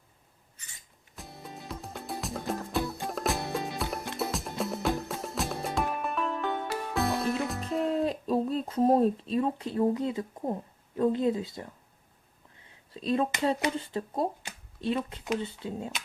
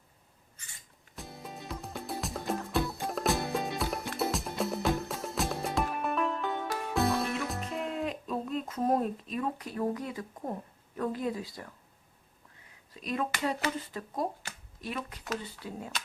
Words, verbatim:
이렇게 여기 구멍이 이렇게 여기에도 있고 여기에도 있어요. 이렇게 꽂을 수도 있고 이렇게 꽂을 수도 있네요.